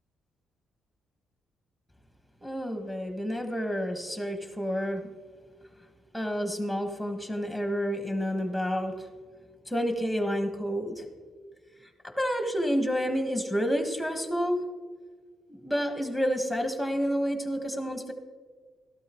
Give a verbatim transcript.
Oh, baby, never search for a small function error in an about twenty k line code. But I actually enjoy, I mean, it's really stressful, but it's really satisfying in a way to look at someone's face.